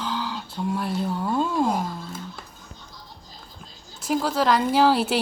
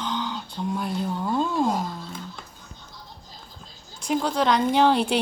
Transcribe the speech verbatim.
정말요? 친구들 안녕. 이제